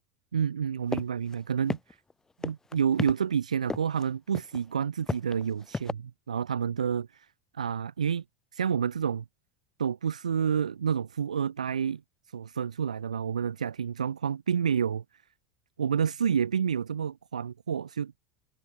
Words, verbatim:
嗯嗯，我明白明白，可能有有这笔钱了过后，他们不习惯自己的有钱，然后他们的啊、因为像我们这种都不是那种富二代所生出来的嘛，我们的家庭状况并没有，我们的视野并没有这么宽阔，就